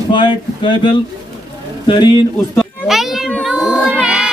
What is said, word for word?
certified काबिल तरीन उस्ताद